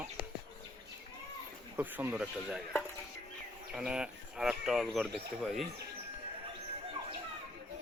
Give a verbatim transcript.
খুব সুন্দর একটা জায়গা। এখানে আর একটা অজগর দেখতে পাই।